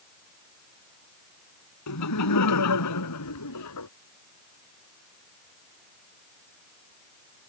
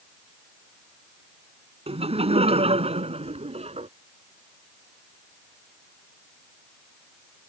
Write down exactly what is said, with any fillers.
(no speech)